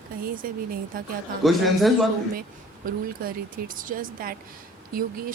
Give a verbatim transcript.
कहीं से भी नहीं था, क्या काम में रूल कर रही थी। It's just that Yogesh